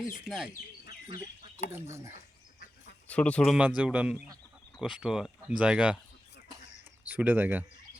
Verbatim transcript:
ছোট ছোট মাছ যে উড়ান কষ্ট হয়, জায়গা ছুটে জায়গা